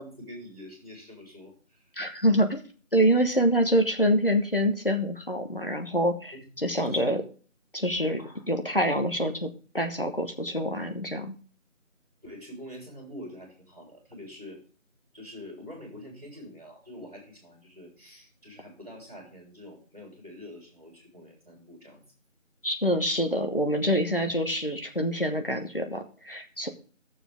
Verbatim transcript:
上次跟你也是你也是这么说。对，因为现在这春天天气很好嘛，然后就想着就是有太阳的时候就带小狗出去玩，这样。对，去公园散散步，我觉得还挺好的，特别是就是我不知道美国现在天气怎么样，就是我还挺喜欢，就是就是还不到夏天这种没有特别热的时候去公园散步这样子。是的，是的，我们这里现在就是春天的感觉吧。